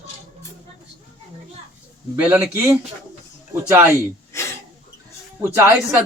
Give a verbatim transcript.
बेलन की ऊंचाई, ऊंचाई जिसका